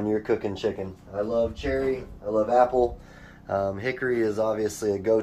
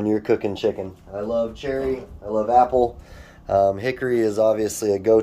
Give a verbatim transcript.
when you're cooking chicken. I love cherry, I love apple. Um, hickory is obviously a go-to.